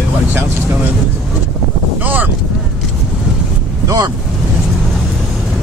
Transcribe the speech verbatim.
What counts is going to... Norm! Norm!